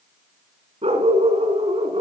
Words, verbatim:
(no speech)